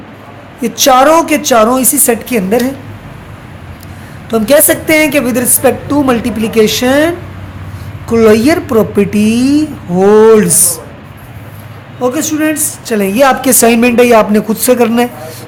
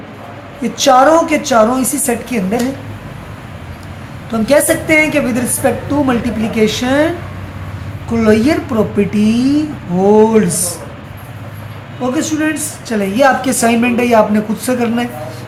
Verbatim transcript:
ये चारों के चारों इसी सेट के अंदर है। तो हम कह सकते हैं कि with respect to multiplication closure property holds. Okay students, चलें ये आपके असाइनमेंट है, ये आपने खुद से करना है।